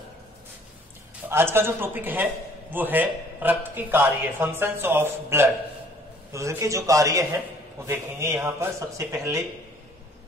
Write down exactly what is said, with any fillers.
तो आज का जो टॉपिक है वो है रक्त के कार्य, फंक्शंस ऑफ ब्लड। तो के जो कार्य हैं वो देखेंगे यहाँ पर। सबसे पहले